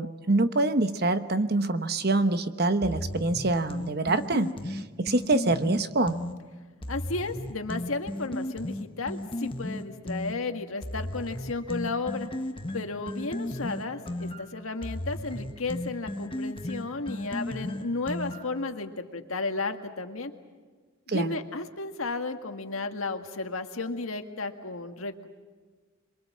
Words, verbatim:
¿No pueden distraer tanta información digital de la experiencia de ver arte? ¿Existe ese riesgo? Así es, demasiada información digital sí puede distraer y restar conexión con la obra, pero bien usadas, estas herramientas enriquecen la comprensión y abren nuevas formas de interpretar el arte también. Claro. Dime, ¿has pensado en combinar la observación directa con recursos?